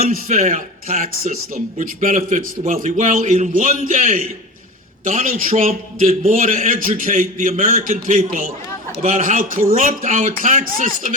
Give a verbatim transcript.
unfair tax system which benefits the wealthy. Well, in one day, Donald Trump did more to educate the American people about how corrupt our tax system is.